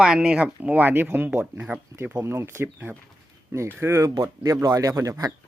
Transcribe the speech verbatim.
เมื่อวานนี้ครับเมื่อวานที่ผมบดนะครับที่ผมลงคลิปนะครับนี่คือบดเรียบร้อยแล้วผมจะพัก